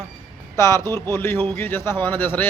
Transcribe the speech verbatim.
ਤਾਰ ਤੂਰ ਪੋਲੀ ਹੋਊਗੀ ਜਿਸ ਤਰ੍ਹਾਂ ਹਵਾ ਨਾਲ ਦਿਸ ਰਿਹਾ